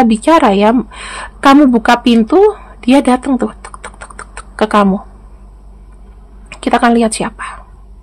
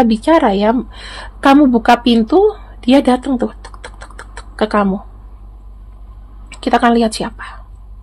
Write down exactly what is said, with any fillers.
bicara ya, kamu buka pintu, dia datang tuh tuk, tuk, tuk, tuk, tuk, ke kamu. Kita akan lihat siapa.